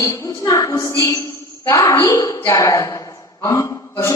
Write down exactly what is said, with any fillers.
कुछ ना कुछ सीख का ही जा रहा है। हम